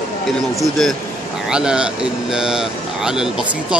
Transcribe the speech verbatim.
اللي موجوده على على البسيطه.